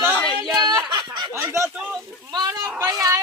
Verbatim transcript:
ભાઈ